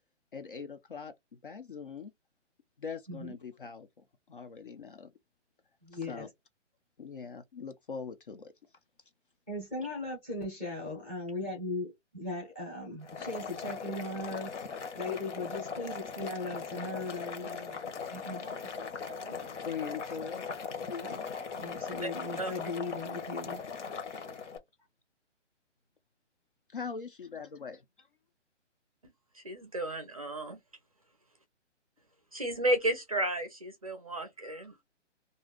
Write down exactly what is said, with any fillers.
at eight o'clock by Zoom. That's going to be powerful. I already know. Yes. So, yeah, look forward to it. And send our love to Nichelle. Um, we hadn't got um, a chance to check in on her lately, but just please extend our love to her. Praying for her. Absolutely. Believing with you. How is she, by the way? She's doing, um, she's making strides. She's been walking